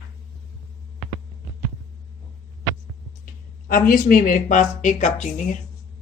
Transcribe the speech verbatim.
अब इसमें मेरे पास एक कप चीनी है।